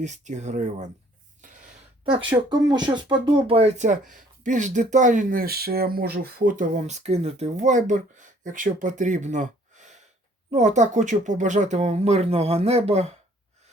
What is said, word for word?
двісті гривень. Так що, кому що сподобається, більш детальніше я можу фото вам скинути в Viber, якщо потрібно. Ну, а так хочу побажати вам мирного неба,